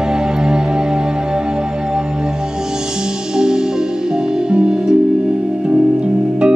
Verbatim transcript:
(no speech)